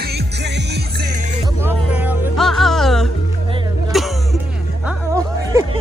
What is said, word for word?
Uh-uh. Uh-oh.